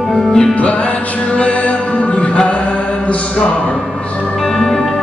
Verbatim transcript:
You bite your lip and you hide the scars.